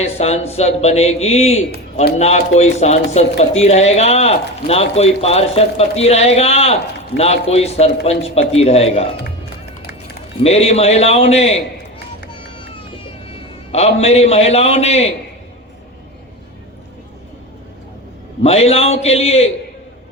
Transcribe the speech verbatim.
सांसद बनेगी और ना कोई सांसद पति रहेगा, ना कोई पार्षद पति रहेगा, ना कोई सरपंच पति रहेगा। मेरी महिलाओं ने अब मेरी महिलाओं ने महिलाओं के लिए